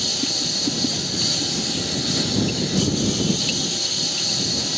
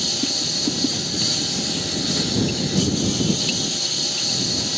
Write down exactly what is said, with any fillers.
(no speech)